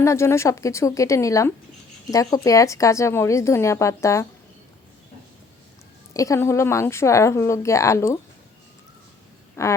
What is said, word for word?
রান্নার জন্য সব কিছু কেটে নিলাম। দেখো পেঁয়াজ, কাঁচামরিচ, ধনিয়া পাতা, এখানে হলো মাংস আর হলো গিয়ে আলু। আর